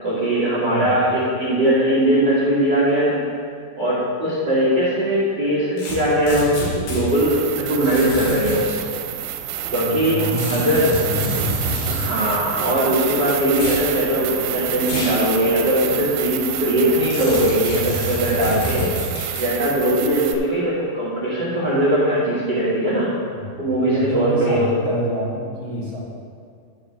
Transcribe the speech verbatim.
क्योंकि हमारा एक इंडियन नीम इमेज भी दिया गया है और उस तरीके से पेश भी किया गया है उसे कि ग्लोबल रिकॉग्नाइज कर रही है उसे। क्योंकि अगर हाँ, और दूसरी बात ये भी है अगर जैसा नहीं डालोगे, अगर उसे सही क्रिएट नहीं करोगे अगर डाल के जैसा ग्रोथ में, क्योंकि देखो कंपटीशन तो हर जगह पे हर चीज़ की रहती है ना, तो मूवीज के तौर समझ पे। सकता है तुम्हारा कि ये सब